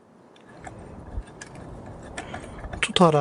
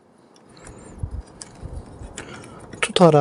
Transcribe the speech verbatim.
Tutar